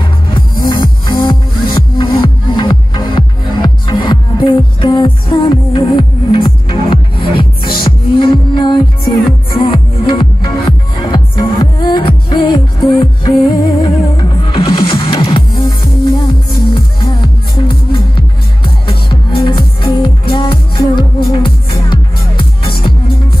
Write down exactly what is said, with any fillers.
Hab ich das vermisst, hinzustehen und euch zu zeigen, was so wirklich wichtig ist. Tanzen, tanzen, tanzen, weil ich weiß, es geht gleich los. Ich kann es